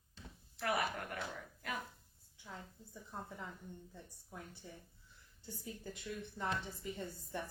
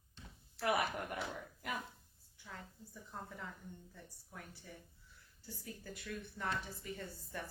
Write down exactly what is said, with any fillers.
For lack of a better word. Yeah. Tribe. It's the confidant and that's going to to speak the truth, not just because that's